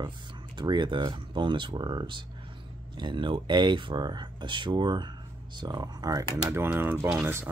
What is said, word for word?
of three of the bonus words and no A for assure. So, all right, we're not doing it on the bonus.